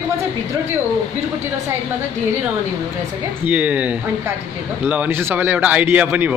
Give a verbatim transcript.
म चाहिँ भित्र त्यो बिरुकुटी र साइडमा चाहिँ धेरै रहने हुनु रहेछ के ए अनि काटिदिएको ल अनि सबैलाई एउटा आइडिया पनि